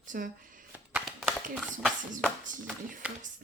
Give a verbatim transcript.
Quels sont ces outils, les forces